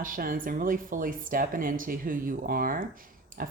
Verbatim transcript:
and really fully stepping into who you are. I